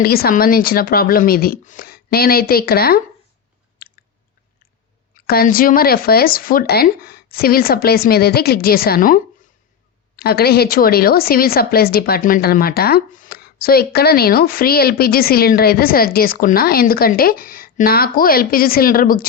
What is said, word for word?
కి సంబంధించిన ప్రాబ్లం ఇది. నేనైతే ఇక్కడ consumer affairs food and civil supplies మీద అయితే క్లిక్ చేశాను. అక్కడే హెచ్ఓడిలో సివిల్ సప్లైస్ డిపార్ట్మెంట్ అనమాట. సో ఇక్కడ నేను ఫ్రీ ఎల్పిజి సిలిండర్ అయితే సెలెక్ట్ చేసుకున్నా, ఎందుకంటే నాకు ఎల్పిజి సిలిండర్ బుక్